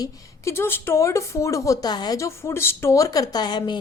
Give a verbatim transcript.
कि जो stored food होता है, जो फूड स्टोर करता है मेन